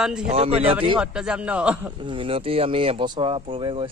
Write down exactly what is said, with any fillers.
মিনতি আমি এবছৰ পূৰ্বে গৈছিলো